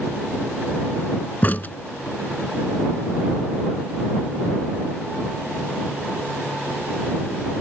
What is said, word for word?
(no speech)